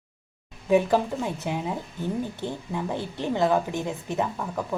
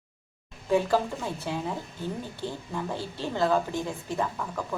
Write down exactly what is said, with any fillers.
Welcome to my channel. இன்றைக்கி நம்ம இட்லி மிளகாய் பொடி ரெசிபி தான் பார்க்க போகிறோம்.